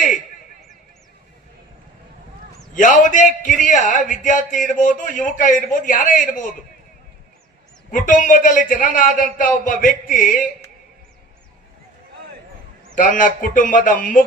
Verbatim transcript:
ಯಾವುದೇ ಕಿರಿಯ ವಿದ್ಯಾರ್ಥಿ ಇರಬಹುದು, ಯುವಕ ಇರಬಹುದು, ಯಾರೇ ಇರಬಹುದು, ಕುಟುಂಬದಲ್ಲಿ ಜನನಾದಂತ ಒಬ್ಬ ವ್ಯಕ್ತಿ ತನ್ನ ಕುಟುಂಬದ